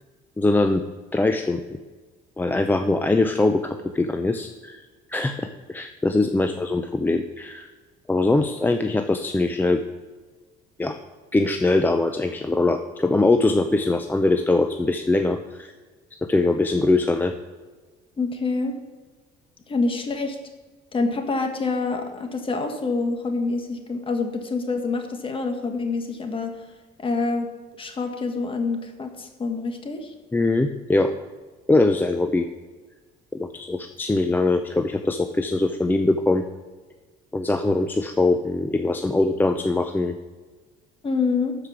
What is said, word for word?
sondern drei Stunden, weil einfach nur eine Schraube kaputt gegangen ist. Das ist manchmal so ein Problem. Aber sonst eigentlich hat das ziemlich schnell, ja, ging schnell damals eigentlich am Roller. Ich glaube, am Auto ist noch ein bisschen was anderes, dauert es ein bisschen länger. Ist natürlich auch ein bisschen größer, ne? Okay. Ja, nicht schlecht. Dein Papa hat ja, hat das ja auch so hobbymäßig gemacht, also beziehungsweise macht das ja immer noch hobbymäßig, aber er schraubt ja so an Quads rum, richtig? Mhm. Ja. Ja, das ist ein Hobby. Er macht das auch schon ziemlich lange. Ich glaube, ich habe das auch ein bisschen so von ihm bekommen. An Sachen rumzuschrauben, irgendwas am Auto dran zu machen. Mhm.